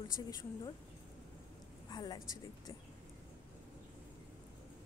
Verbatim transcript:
বলছে কি সুন্দর, ভাল লাগছে দেখতে।